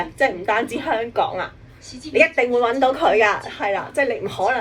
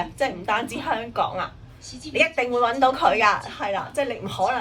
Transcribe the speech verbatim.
即係唔單止香港啊，你一定會揾到佢噶，係啦，即係你唔可能。